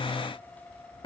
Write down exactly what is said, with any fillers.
(no speech)